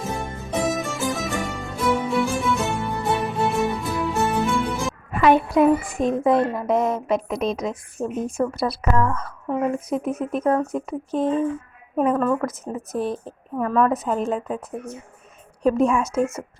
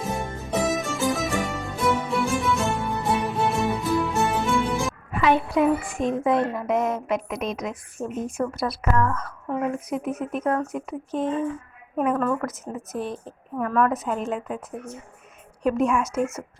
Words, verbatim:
Hi friends, இதுதான் என்னோடய birthday dress. எப்படி சூப்பராக இருக்கா? உங்களுக்கு சுற்றி சுற்றி காமிச்சிட்ருக்கேன். எனக்கு ரொம்ப பிடிச்சிருந்துச்சு. எங்கள் அம்மாவோட சாரியில் தைச்சது. எப்படி ஹேர் ஸ்டைல் சூப்பராக